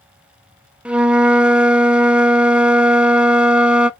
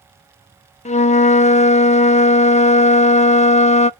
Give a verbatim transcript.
You